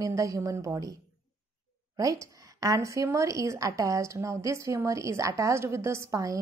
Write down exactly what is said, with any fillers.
in the human body, right? And femur is attached. Now this femur is attached with the spine.